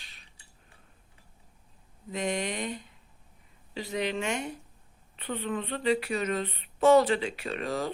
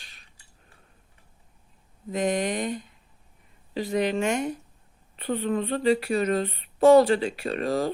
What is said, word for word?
Ve üzerine tuzumuzu döküyoruz. Bolca döküyoruz.